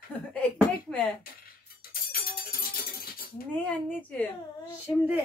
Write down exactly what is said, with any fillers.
Ekmek mi? Ne anneciğim? Şimdi